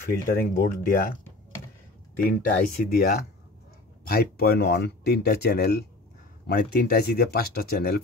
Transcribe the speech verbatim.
filtering board দেয়া, তিনটা আইসি দেয়া, ফাইভ পয়েন্ট ওয়ান তিনটা চ্যানেল, মানে তিনটা আইসি দিয়ে পাঁচটা চ্যানেল,